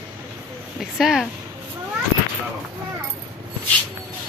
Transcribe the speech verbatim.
দেখছা